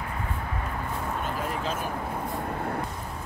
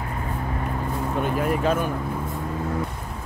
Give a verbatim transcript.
Pero ya llegaron